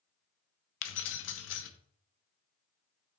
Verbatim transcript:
(no speech)